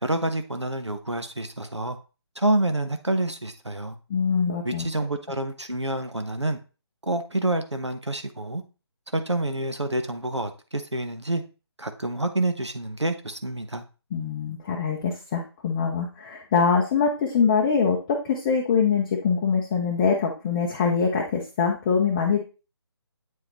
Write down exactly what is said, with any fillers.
여러 가지 권한을 요구할 수 있어서 처음에는 헷갈릴 수 있어요. 음, 맞아요. 위치 정보처럼 중요한 권한은 꼭 필요할 때만 켜시고 설정 메뉴에서 내 정보가 어떻게 쓰이는지 가끔 확인해 주시는 게 좋습니다. 음, 잘 알겠어. 고마워. 나 스마트 신발이 어떻게 쓰이고 있는지 궁금했었는데 덕분에 잘 이해가 됐어. 도움이 많이